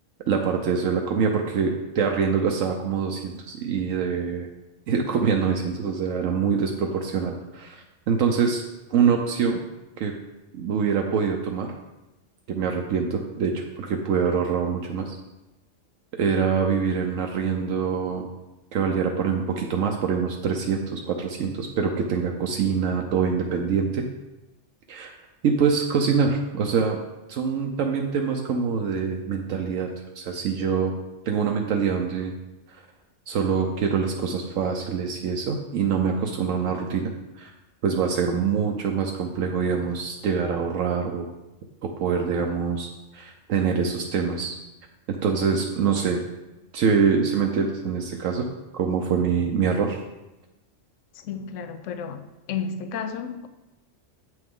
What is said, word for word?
La parte de eso de la comida, porque de arriendo gastaba como doscientos y de, y de comida novecientos, o sea, era muy desproporcional. Entonces, una opción que hubiera podido tomar, que me arrepiento, de hecho, porque pude haber ahorrado mucho más, era vivir en un arriendo que valiera por ahí un poquito más, por ahí unos trescientos cuatrocientos, pero que tenga cocina, todo independiente. Y pues cocinar, o sea, son también temas como de mentalidad. O sea, si yo tengo una mentalidad donde solo quiero las cosas fáciles y eso, y no me acostumbro a una rutina, pues va a ser mucho más complejo, digamos, llegar a ahorrar o, o poder, digamos, tener esos temas. Entonces, no sé, si, si me entiendes en este caso, cómo fue mi, mi error. Sí, claro, pero en este caso,